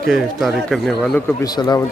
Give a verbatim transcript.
के इफ्तारी करने वालों को भी सलाम।